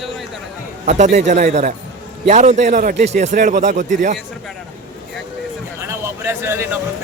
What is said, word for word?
ಹತ್ತು ಹದಿನೈದು ಜನ ಇದ್ದಾರೆ. ಯಾರು ಅಂತ ಏನಾದ್ರು ಅಟ್ಲೀಸ್ಟ್ ಹೆಸರು ಹೇಳ್ಬೋದಾ? ಗೊತ್ತಿದೆಯಾ?